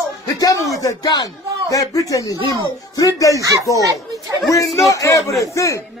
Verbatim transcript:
He came with a gun. They're beating him three days ago. We know everything.